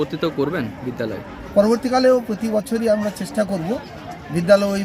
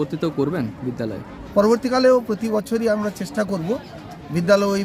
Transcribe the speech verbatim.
পরবর্তীতেও করবেন বিদ্যালয়ে? পরবর্তীকালেও প্রতি বছরই আমরা চেষ্টা করব বিদ্যালয়